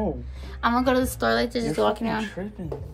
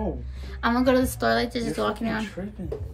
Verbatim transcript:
Oh. I'm gonna go to the store like to just walking around. Tripping.